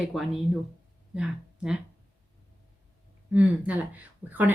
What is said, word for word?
กว่านี้ดูนะคะนะอืมนั่นแหละข้อ